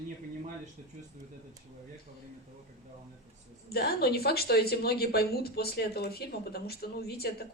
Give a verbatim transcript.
Не понимали, что чувствует этот человек во время того, когда он это все... Да, но не факт, что эти многие поймут после этого фильма, потому что, ну, Витя такой...